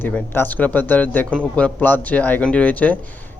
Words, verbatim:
দিবেন। টাচ করার পর দেখুন উপরে প্লাস যে আইকনটি রয়েছে